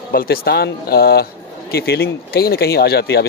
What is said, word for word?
बल्तिस्तान की फीलिंग कहीं ना कहीं आ जाती है।